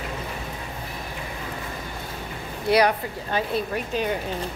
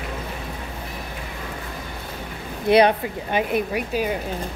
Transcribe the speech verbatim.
Yeah, I forget. I ate right there and